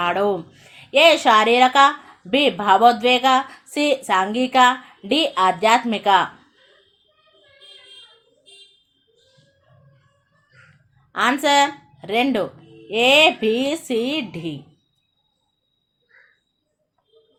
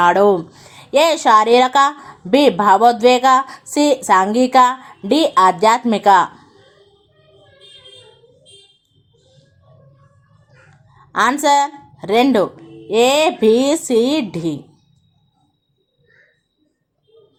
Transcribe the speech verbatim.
ఆడు. ఏ శారీరక, బి భావోద్వేగ, సి సాంఘిక, డి ఆధ్యాత్మిక. ఆన్సర్ రెండు, ఏ బి సి డి.